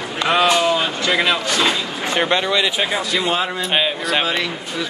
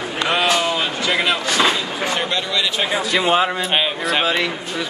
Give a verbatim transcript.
Oh, checking out. Is there a better way to check out? Jim Waterman, hey, everybody.